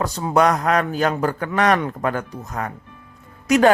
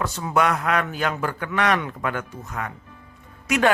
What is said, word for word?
persembahan yang berkenan kepada Tuhan. Tidak